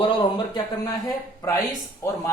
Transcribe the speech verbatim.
और होमवर्क क्या करना है, प्राइस और